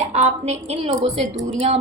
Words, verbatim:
आपने इन लोगों से दूरियां